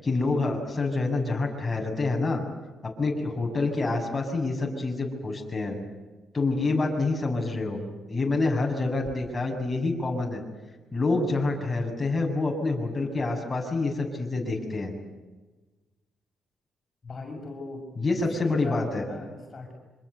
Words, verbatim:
कि लोग अक्सर जो है ना जहाँ ठहरते हैं ना, अपने होटल के आसपास ही ये सब चीजें खोजते हैं। तुम ये बात नहीं समझ रहे हो। ये मैंने हर जगह देखा है, यही कॉमन है। लोग जहाँ ठहरते हैं वो अपने होटल के आसपास ही ये सब चीजें देखते हैं। भाई तो ये सबसे सही बड़ी कहा बात है। तुमने ना स्टार्ट